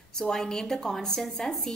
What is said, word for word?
So I name the constants as C